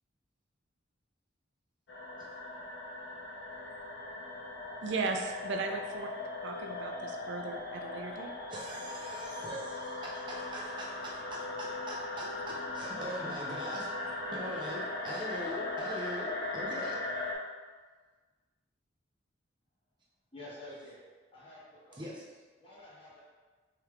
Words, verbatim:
Yes, but I look forward to talking about this further at a later date. Oh my gosh. All right. I hear you. I hear you. Okay. Yes, okay. I have a couple. Yes. One, I have